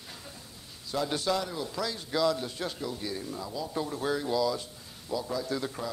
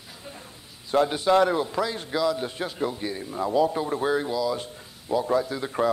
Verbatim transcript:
So I decided, well, praise God, let's just go get him. And I walked over to where he was, walked right through the crowd.